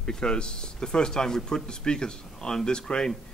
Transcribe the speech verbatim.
because the first time we put the speakers on this crane,